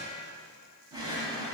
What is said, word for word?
(no speech)